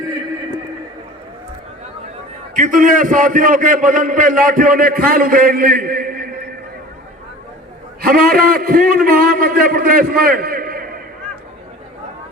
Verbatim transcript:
कितने साथियों के बदन पे लाठियों ने खाल उधेड़ ली। हमारा खून वहां मध्य प्रदेश में